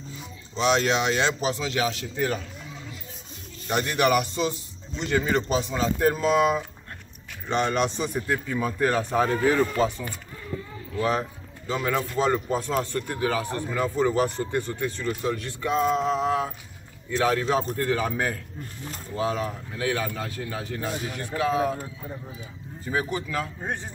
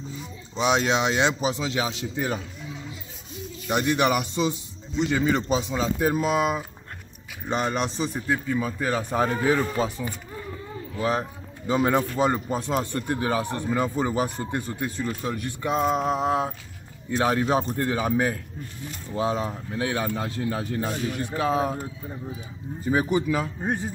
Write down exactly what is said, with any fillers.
Voilà, il y, y a un poisson que j'ai acheté là. C'est-à-dire dans la sauce où j'ai mis le poisson là, tellement la, la sauce était pimentée là, ça a réveillé le poisson. Ouais. Donc maintenant il faut voir le poisson à sauter de la sauce. Maintenant il faut le voir sauter, sauter sur le sol jusqu'à... Il est arrivé à côté de la mer. Voilà. Maintenant il a nagé, nagé, nagé jusqu'à... Tu m'écoutes non?